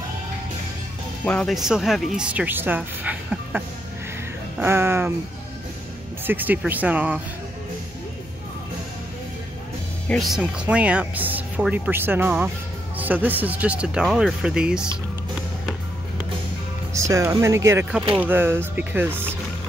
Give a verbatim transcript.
Wow, they still have Easter stuff. um, sixty percent off. Here's some clamps, forty percent off. So this is just a dollar for these. So I'm going to get a couple of those because